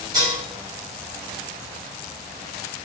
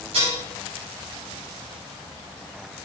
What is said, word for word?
(no speech)